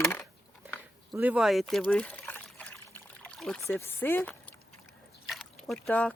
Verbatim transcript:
Вливаєте ви оце все отак.